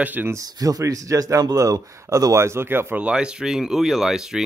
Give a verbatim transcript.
Questions, feel free to suggest down below. Otherwise, look out for live stream, Ouya live stream.